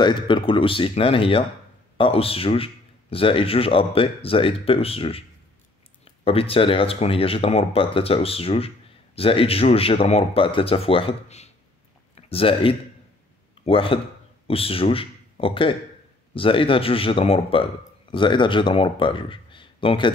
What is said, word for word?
زائد بي لكل أس اثنان هي أ أس جوج زائد جوج أ بي زائد بي أس جوج، وبالتالي غتكون هي جذر مربع ثلاثة أس جوج زائد جوج جذر مربع ثلاثة في واحد زائد واحد أس جوج، أوكي، زائد هاد جوج جذر مربع زائد هاد جذر مربع جوج. دونك